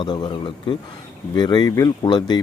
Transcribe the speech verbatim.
விரைவில் குழந்தை